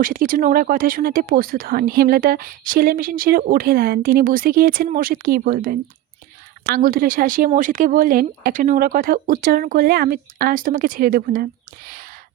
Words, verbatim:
মোর্শেদ কিছু নোংরা কথা শোনাতে প্রস্তুত হন। হেমলতা সেলাই মেশিন ছেড়ে উঠে দাঁড়ান। তিনি বুঝতে গিয়েছেন মোর্শেদ কী বলবেন। আঙুল তুলে শাসিয়ে মোর্শেদকে বললেন, একটা নোংরা কথা উচ্চারণ করলে আমি আজ তোমাকে ছেড়ে দেবো না।